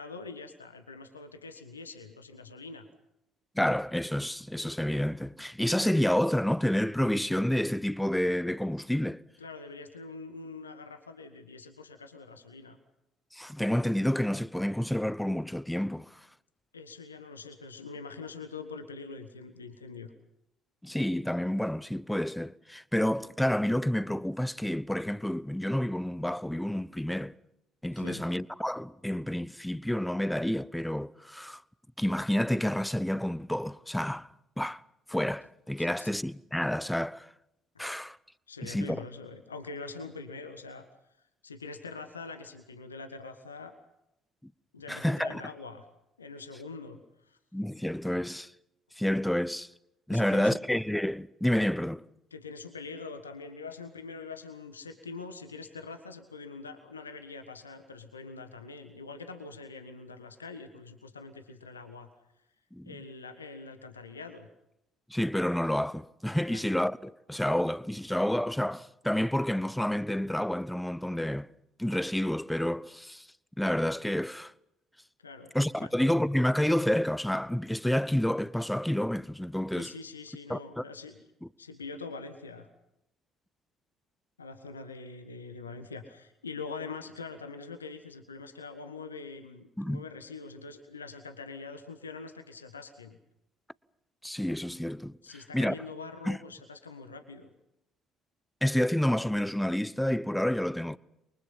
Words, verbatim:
y ya está. El problema es cuando te quedes sin diésel o sin gasolina. Claro, eso es, eso es evidente. Y esa sería otra, ¿no? Tener provisión de este tipo de, de combustible. Claro, deberías tener un- una garrafa de, de diésel por si acaso de gasolina. Tengo entendido que no se pueden conservar por mucho tiempo. Eso ya no lo sé, pero es- me imagino sobre todo por el peligro de incen- de incendio. Sí, también, bueno, sí, puede ser. Pero claro, a mí lo que me preocupa es que, por ejemplo, yo no vivo en un bajo, vivo en un primero. Entonces a mí el agua en principio no me daría, pero que imagínate que arrasaría con todo. O sea, ¡pah! Fuera. Te quedaste sin nada. O sea, Sería sí, pero- peligroso, ¿eh? Aunque vivas en un primero, o sea, si tienes terraza, la que se te inunde la terraza, ya te falta el agua en un segundo. cierto es. Cierto es. La verdad es ¿Sabes? que... Dime, dime, perdón. Que tiene su peligro también. Vivas en un primero, vivas en un séptimo, si tienes terraza se puede inundar. No debería pasar, pero se puede inundar también. Igual que tampoco se deberían inundar las calles, porque supuestamente filtra el agua el, el alcantarillado. Sí, pero no lo hace. Y si lo hace, se ahoga. Y si se ahoga, o sea, también porque no solamente entra agua, entra un montón de residuos, pero la verdad es que... uf. Claro. O sea, te digo porque me ha caído cerca, o sea, estoy a kilo, paso a kilómetros, Sí, entonces... sí, sí, no. Sí, sí pilló todo Valencia, a la zona de, de- de Valencia. Y luego además, claro, también es lo que dices, el problema es que el agua mueve, mueve residuos, entonces las alcantarillados funcionan hasta que se atasquen. Sí, eso es cierto. Si está Mira, cayendo barro, pues se atascan muy rápido. estoy haciendo más o menos una lista y por ahora ya lo tengo.